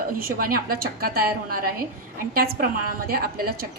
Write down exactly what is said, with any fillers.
हिशोबाने आपला चक्का तयार होणार आहे आणि त्याच प्रमाणामध्ये आपल्याला चक्के